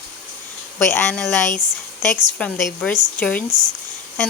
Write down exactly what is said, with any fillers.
by analyze text from diverse journals and